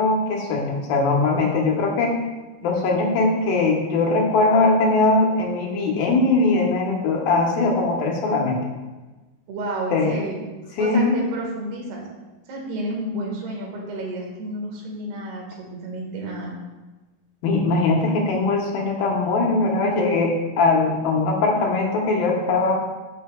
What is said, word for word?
Oh, ¿qué sueño? O sea, normalmente yo creo que los sueños que, que yo recuerdo haber tenido en mi vida, en mi vida, imagínate, han sido como tres solamente. Wow, en Tres. serio. O sea, te Sí, profundizas. O sea, tienes un buen sueño, porque la idea es que uno no sueñe nada, absolutamente nada. mi- imagínate que tengo el sueño tan bueno que una vez llegué al- a un apartamento que yo estaba